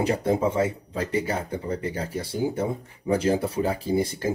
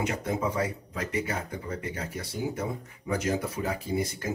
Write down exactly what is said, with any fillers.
onde a tampa vai, vai pegar. A tampa vai pegar aqui assim, então não adianta furar aqui nesse cantinho.